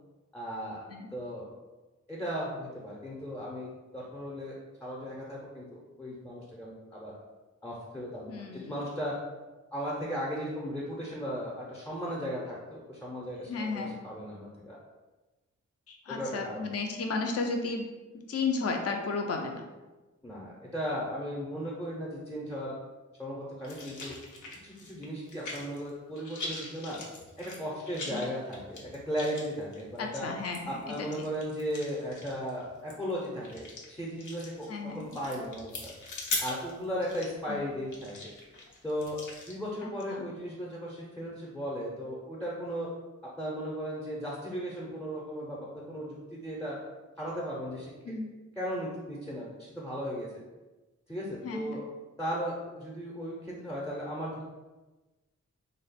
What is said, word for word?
আ হ্যাঁ। তো এটা হইতে পারে। কিন্তু আমি দরকার হলে সারা জীবন একা থাকবো কিন্তু ওই মানুষটাকে আমি আবার আমার ফেরত আনবো না। যে হুম। মানুষটার আমার থেকে আগে যেরকম রেপুটেশন বা একটা সম্মানের জায়গা থাকতো, ওই সম্মানের জায়গাটা সে হ্যাঁ, হ্যাঁ। কখনো সে পাবে না আমার থেকে আর। এটাও আচ্ছা, একটা কারণ। মানে সেই মানুষটা যদি চেঞ্জ হয় তারপরেও পাবে না। না, না। এটা আমি মনে করি না যে চেঞ্জ হওয়ার সমানুপাতিক হয় না। কিন্তু কিছু, কিছু জিনিস কি আপনার মনে করেন পরিবর্তনের ভিতরে না একটা কষ্টের হুম। জায়গা থাকে, একটা ক্লারিটি থাকে বা একটা আচ্ছা, হ্যাঁ, হ্যাঁ, আপনার এটা মনে ঠিক। করেন যে একটা অ্যাপোলজি থাকে। সেই জিনিসগুলো সে ক হ্যাঁ, হ্যাঁ। তখন পায় না মানুষটা। আর ওগুলার একটা হুম। এক্সপায়ারি ডেট থাকে। তো দুই বছর পরে আচ্ছা। ওই জিনিসগুলো যখন সে ফেরত এসে বলে, তো ওইটার কোনো আপনার মনে করেন যে জাস্টিফিকেশন কোন রকমের বা আপনার কোন যুক্তি দিয়ে এটা খাটাতে পারবেন যে সে কে হুম। কেন নি নিচ্ছে না? সে তো ভালো হয়ে গেছে। ঠিক আছে? তো হ্যাঁ, হ্যাঁ। তার যদি ওই ক্ষেত্রে হয় তাহলে আমার